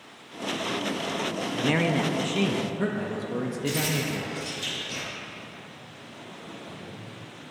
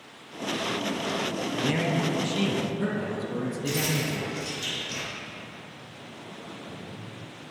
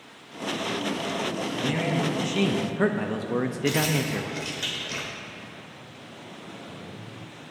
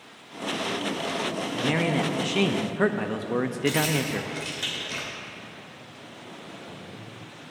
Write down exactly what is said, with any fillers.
Marionette, she, hurt by those words, did not answer.